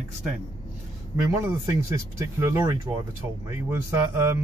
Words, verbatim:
extent. I mean, one of the things this particular lorry driver told me was that um,